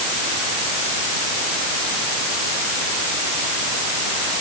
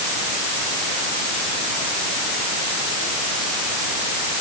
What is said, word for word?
(no speech)